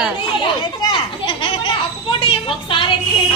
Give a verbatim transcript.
ఒకసారి